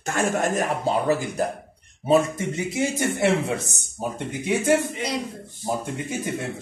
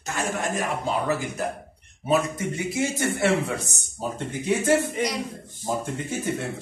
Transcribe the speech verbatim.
تعالى بقى نلعب مع الراجل ده. multiplicative inverse multiplicative inverse multiplicative inverse